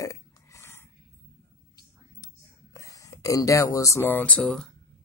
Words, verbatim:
And that was long too.